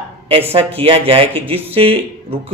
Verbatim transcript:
ऐसा किया जाए कि जिससे